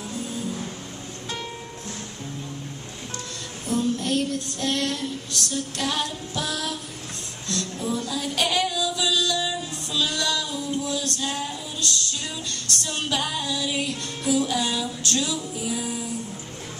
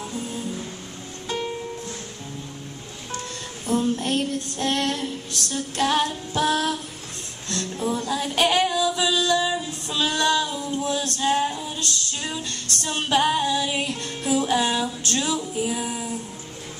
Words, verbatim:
Or maybe there's a God above. All I've ever learned from love was how to shoot somebody who outdrew you.